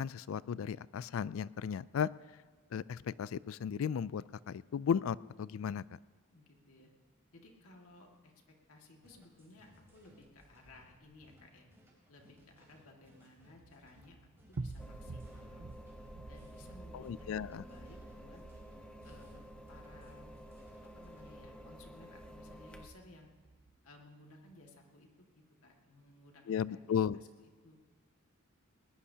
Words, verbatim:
sesuatu dari atasan yang ternyata, eee, ekspektasi itu sendiri membuat Kakak itu burnout atau gimana, Kak? Gitu ya. Jadi kalau ekspektasi itu sebetulnya aku lebih ke arah ini ya Kak ya, lebih ke arah bagaimana caranya aku tuh bisa maksimal dan bisa Oh memberikan yang iya, terbaik buat, eee, para apa namanya ya, konsumen atau misalnya user yang, eee, menggunakan jasaku itu gitu Kak, menggunakan iya betul. kreativitasku itu.